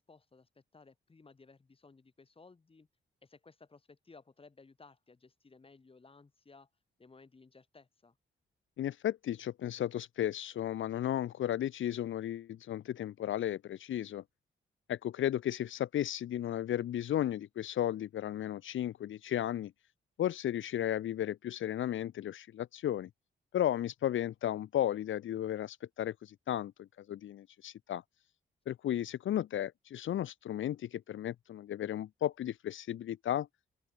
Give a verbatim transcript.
disposta ad aspettare prima di aver bisogno di quei soldi e se questa prospettiva potrebbe aiutarti a gestire meglio l'ansia nei momenti di incertezza? In effetti ci ho pensato spesso, ma non ho ancora deciso un orizzonte temporale preciso. Ecco, credo che se sapessi di non aver bisogno di quei soldi per almeno cinque dieci anni, forse riuscirei a vivere più serenamente le oscillazioni. Però mi spaventa un po' l'idea di dover aspettare così tanto in caso di necessità. Per cui, secondo te, ci sono strumenti che permettono di avere un po' più di flessibilità